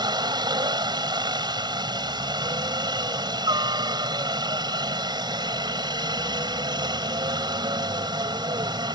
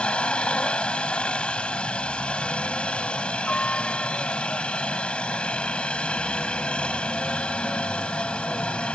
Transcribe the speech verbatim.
(no speech)